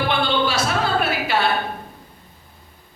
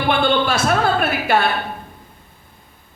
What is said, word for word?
cuando lo pasaron a predicar,